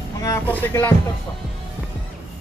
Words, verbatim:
Mga forty kilometers pa.